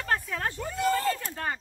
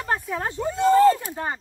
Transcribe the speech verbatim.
Parcela, ajuda, não vai ter d'água.